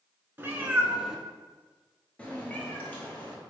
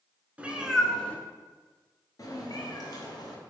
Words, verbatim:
(no speech)